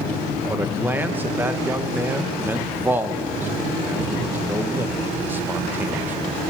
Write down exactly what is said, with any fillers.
But a glance at that young man meant volume. No limit to spontaneity.